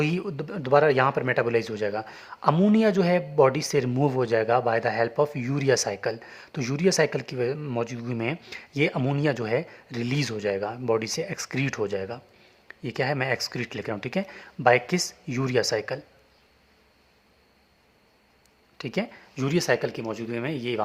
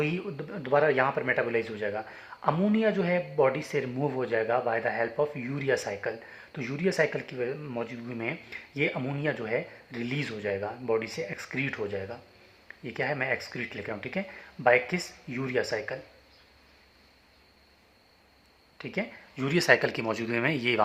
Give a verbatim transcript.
वही दोबारा यहाँ पर मेटाबोलाइज हो जाएगा। अमोनिया जो है बॉडी से रिमूव हो जाएगा by the help of urea cycle. तो यूरिया साइकिल की मौजूदगी में ये अमोनिया जो है रिलीज़ हो जाएगा, बॉडी से एक्सक्रीट हो जाएगा। ये क्या है, मैं एक्सक्रीट लिख रहा हूँ, ठीक है, बाय किस, यूरिया साइकिल, ठीक है। यूरिया साइकिल की मौजूदगी में ये